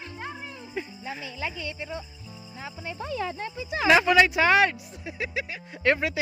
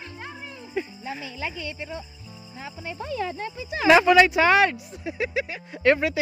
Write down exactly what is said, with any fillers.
Lami lagi pero napunay bayad, napunay charge. Napunay charge. Everything